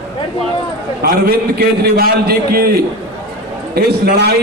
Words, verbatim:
अरविंद केजरीवाल जी की इस लड़ाई